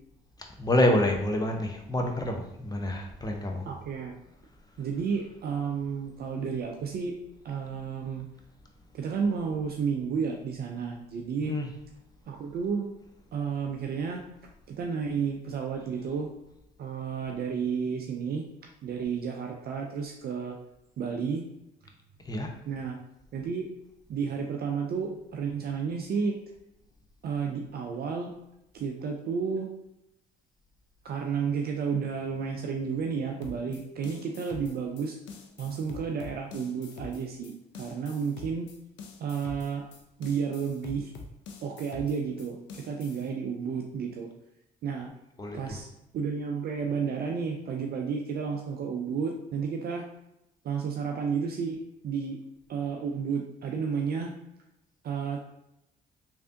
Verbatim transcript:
Boleh, boleh, boleh banget nih. Mau denger dong, gimana plan kamu? Oke, jadi em, kalau dari aku sih, em, kita kan mau seminggu ya di sana. Jadi Hmm, aku tuh eh, mikirnya kita naik pesawat gitu, eh, dari sini, dari Jakarta terus ke Bali. iya. Nah, nanti di hari pertama tuh rencananya sih, eh, di awal kita tuh, karena mungkin kita udah lumayan sering juga nih ya ke Bali, kayaknya kita lebih bagus langsung ke daerah Ubud aja sih, karena mungkin eh, biar lebih oke aja gitu kita tinggalnya di Ubud gitu. Nah, Boleh pas tuh. udah nyampe bandara nih pagi-pagi kita langsung ke Ubud, nanti kita langsung sarapan gitu sih di eh, Ubud. Ada namanya eh,